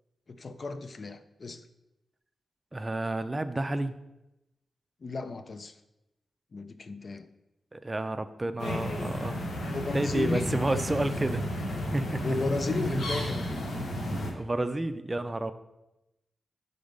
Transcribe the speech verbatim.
اتفكرت في لاعب، اسأل. آه اللاعب ده حالي. لا، معتزل. بديك انت. يا ربنا. ايه دي بس، ما هو وبرازيلي. السؤال كده. وبرازيلي وهلباي كمان. برازيلي، يا نهار أبيض.